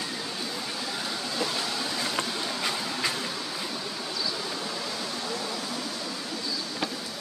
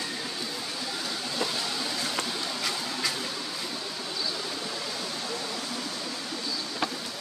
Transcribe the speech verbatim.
(no speech)